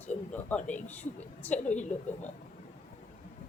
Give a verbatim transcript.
জন্য অনেক শুভেচ্ছা রইল তোমার।